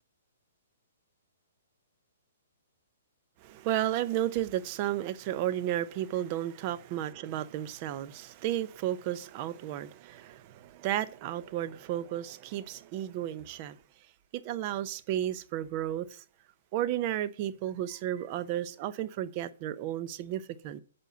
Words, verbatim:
Well, I've noticed that some extraordinary people don't talk much about themselves. They focus outward. That outward focus keeps ego in check. It allows space for growth. Ordinary people who serve others often forget their own significance.